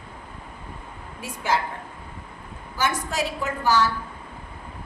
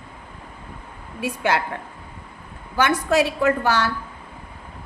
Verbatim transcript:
this pattern. one square equal to one.